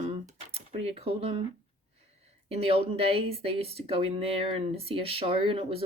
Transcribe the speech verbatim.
um, what do you call them? In the olden days, they used to go in there and see a show, and it was